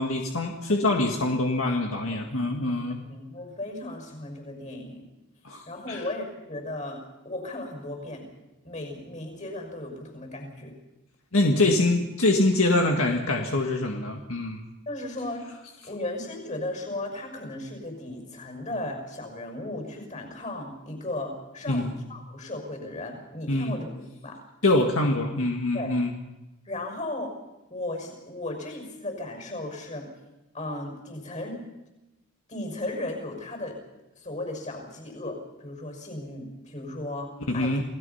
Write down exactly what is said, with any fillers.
李沧是叫李沧东吧？那个导演，嗯嗯我非常喜欢这个电影，然后我也是觉得我看了很多遍，每每一阶段都有不同的感觉。那你最新最新阶段的感感受是什么呢？嗯就是说，我原先觉得说他可能是一个底层的小人物，去反抗一个上上嗯流社会的人。你看过这个电嗯，影吧？对，我看过，嗯嗯对。嗯然后我我这一次的感受是，嗯，底层底层人有他的所谓的小饥饿，比如说性欲，比如说爱情。嗯哼。